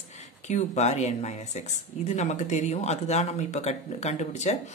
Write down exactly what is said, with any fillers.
q bar n minus x. இது நமக்கு தெரியும். அதுதான் நம்ம இப்ப கண்டுபிடிச்ச